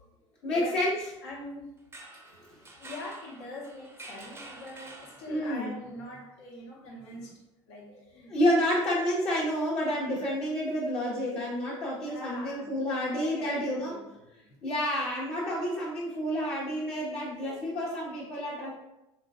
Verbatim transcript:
Make sense? And yeah, it does make sense, but still, I Hmm. am not, uh, you know, convinced. Like, You're not convinced, I know, but I'm defending it with logic. I'm not talking something yeah, foolhardy I that, you know, agree. yeah, I'm not talking something foolhardy that, that just because some people are